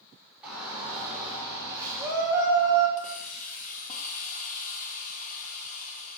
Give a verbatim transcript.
(no speech)